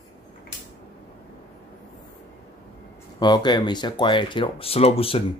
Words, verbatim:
Ok, mình sẽ quay chế độ slow motion.